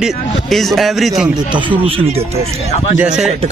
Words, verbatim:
is everything शुरू से नहीं देता है जैसे